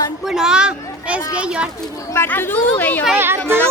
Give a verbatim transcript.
Bueno, es gehiago hartu du. Hartu du gehiago.